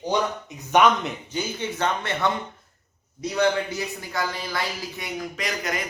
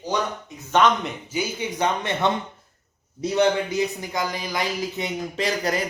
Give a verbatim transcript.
और एग्जाम में, जेई के एग्जाम में हम D Y by D x निकालें, लाइन लिखें, कंपेयर करें,